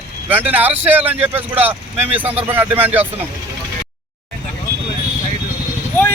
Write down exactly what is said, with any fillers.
వెంటనే అరెస్ట్ చేయాలని చెప్పేసి కూడా మేము ఈ సందర్భంగా డిమాండ్ చేస్తున్నాం.